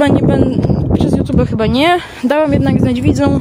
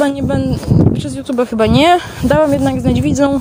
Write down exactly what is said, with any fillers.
Nie, przez YouTube chyba nie. Dałam jednak znać widzom.